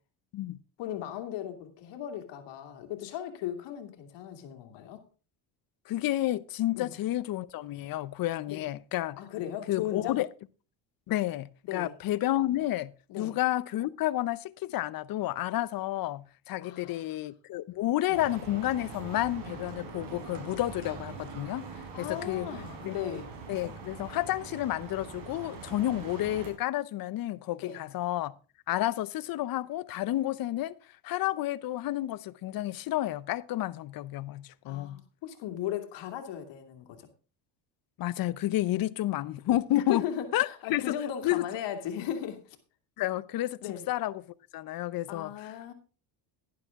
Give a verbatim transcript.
음. 본인 마음대로 그렇게 해버릴까 봐. 이것도 처음에 교육하면 괜찮아지는 건가요? 그게 진짜 네. 제일 좋은 점이에요, 네. 고양이에. 그러니까 아, 그래요? 그 좋은 점? 오래 네. 그러니까 네. 배변을 네. 누가 교육하거나 시키지 않아도 알아서 아, 자기들이 그 모래라는 공간에서만 배변을 보고 그걸 묻어두려고 하거든요. 그래서 그 아, 네. 네. 네. 그래서 화장실을 만들어주고 전용 모래를 깔아주면은 거기 네. 가서 알아서 스스로 하고 다른 곳에는 하라고 해도 하는 것을 굉장히 싫어해요. 깔끔한 성격이어가지고. 아, 혹시 그럼 모래도 갈아줘야 되는 거죠? 맞아요. 그게 일이 좀 많고. 아, 그 그래서 정도는 그래서 감안해야지. 그래요. 그래서 네. 집사라고 부르잖아요. 그래서 아,